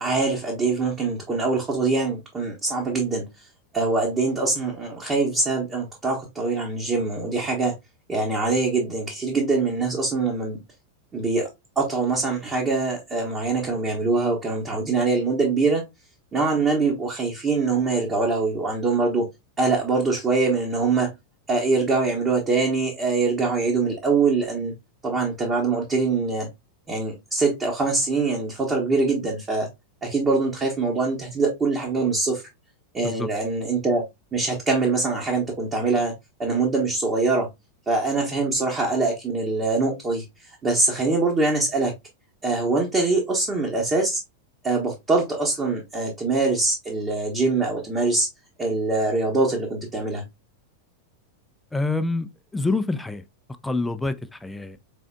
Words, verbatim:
عارف قد إيه ممكن تكون أول خطوة دي يعني تكون صعبة جدًا، آآ وقد إيه أنت أصلًا خايف بسبب انقطاعك الطويل عن الgym ودي حاجة يعني عادية جدًا، كتير جدًا من الناس أصلًا لمّا بيقطعوا مثلًا حاجة آآ معيّنة كانوا بيعملوها وكانوا متعودين عليها لمدة كبيرة، نوعًا ما بيبقوا خايفين إن هُم يرجعوا لها ويبقوا عندهم برضه قلق برضه شوية من إن هُم آآ يرجعوا يعملوها تاني، آآ يرجعوا يعيدوا من الأول، لإن طبعًا أنت بعد ما قُلت لي إن يعني ست أو خمس سنين يعني دي فترة كبيرة جدًا، فأكيد برضه أنت خايف من موضوع إن أنت هتبدأ كل حاجة من الصفر، يعني بالضبط. لإن أنت مش هتكمّل مثلًا على حاجة أنت كنت عاملها لإن مدة مش صغيرة، فأنا فاهم بصراحة قلقك من النقطة دي، بس خلّيني برضه يعني أسألك، آآ هو أنت ليه أصلًا من الأساس آآ بطّلت أصلًا آآ تمارس الgym أو تمارس الرياضات اللي كنت بتعملها؟ آمم، ظروف الحياة، تقلُّبات الحياة،